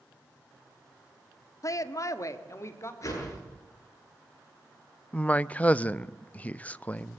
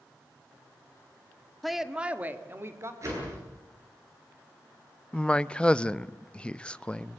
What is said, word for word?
Play it my way, and we've got... My cousin, he exclaimed.